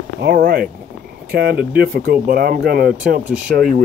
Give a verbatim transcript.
All right, kind of difficult, but I'm going to attempt to show you